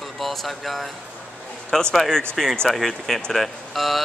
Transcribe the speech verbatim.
The ball type guy. Tell us about your experience out here at the camp today. Uh,